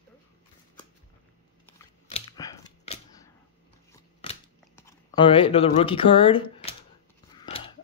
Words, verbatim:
All right, another rookie card.